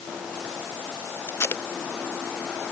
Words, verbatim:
(no speech)